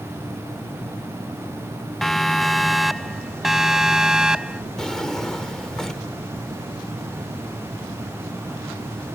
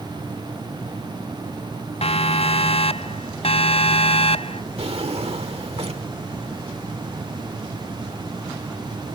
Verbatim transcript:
(no speech)